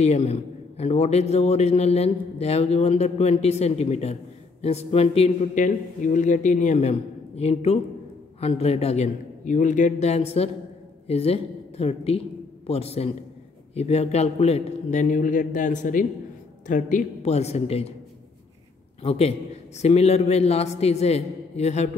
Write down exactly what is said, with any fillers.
millimeters. And what is the original length? They have given the twenty centimeters. Means twenty into ten you will get in mm into one hundred again. You will get the answer is a thirty percent. If you have calculate, then you will get the answer in thirty percentage. Okay. Similar way, last is a you have to